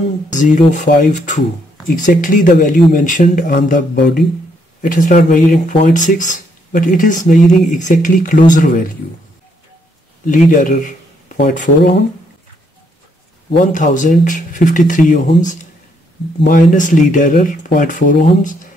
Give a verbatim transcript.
zero five two, exactly the value mentioned on the body. It is not measuring zero point six, but it is measuring exactly closer value. Lead error zero point four ohm, one thousand fifty-three ohms minus lead error zero point four ohms